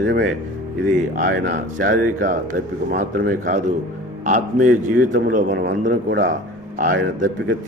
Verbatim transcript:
నిజమే, ఇది ఆయన శారీరక దప్పిక మాత్రమే కాదు, ఆత్మీయ జీవితంలో మనం అందరం కూడా ఆయన దప్పిక